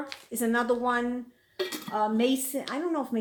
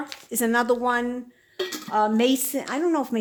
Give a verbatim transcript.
is another one. Uh, Mason, I don't know if Mason